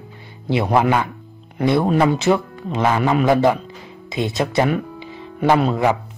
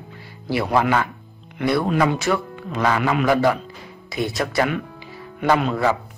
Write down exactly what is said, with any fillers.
nhiều hoạn nạn. Nếu năm trước là năm Lân Đận thì chắc chắn năm gặp